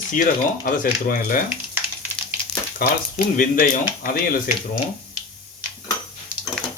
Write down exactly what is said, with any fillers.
சீரகம் அதை சேர்த்துருவோம். இதில் கால் ஸ்பூன் வெந்தயம் அதையும் இதில் சேர்த்துருவோம்.